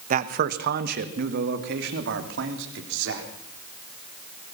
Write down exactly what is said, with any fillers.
That first Han ship knew the location of our planet's exact